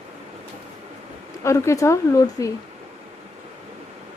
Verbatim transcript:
अरु के छ लोड फी